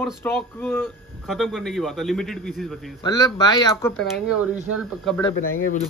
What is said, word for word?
और स्टॉक खत्म करने की बात है, लिमिटेड पीसेस बचे हैं। मतलब भाई आपको पहनाएंगे, ओरिजिनल कपड़े पहनाएंगे बिल्कुल।